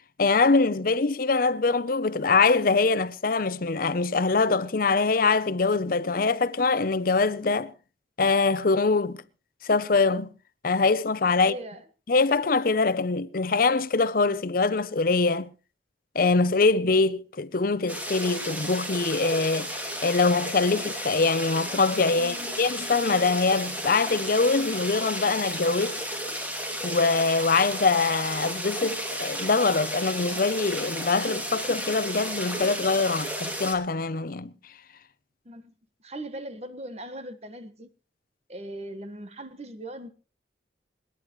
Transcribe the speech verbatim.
يعني انا بالنسبه لي في بنات برضه بتبقى عايزه هي نفسها، مش من أه- مش اهلها ضاغطين عليها، هي عايزه تتجوز بدري. هي فاكره ان الجواز ده آه خروج، سفر، آه هيصرف عليا. هي هي فاكره كده، لكن الحقيقه مش كده خالص. الجواز مسؤوليه، آه مسؤوليه بيت، تقومي تغسلي تطبخي، آه آه لو هتخلفي تخ- يعني هتربي عيال. هي مش فاهمه ده، هي بتبقى عايزه تتجوز مجرد بقى انا اتجوزت و- وعايزة أتبسط. ده غلط. أنا بالنسبة لي البنات اللي بتفكر كده بجد محتاجة تغير عن تفكيرها تماما يعني. ما- خلي بالك برضو ان اغلب البنات دي إيه لما محدش بيقعد